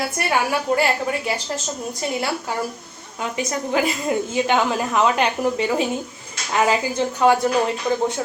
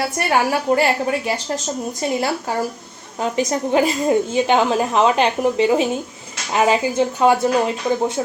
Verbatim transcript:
আছে রান্না করে একেবারে গ্যাস ফ্যাস সব মুছে নিলাম, কারণ প্রেসার কুকারে ইয়েটা মানে হাওয়াটা এখনও বেরোয়নি, আর এক একজন খাওয়ার জন্য ওয়েট করে বসে